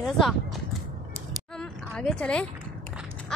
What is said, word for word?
रज़ा हम आगे चलें।